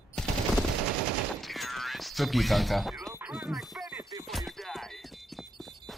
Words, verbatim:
Çok iyi kanka.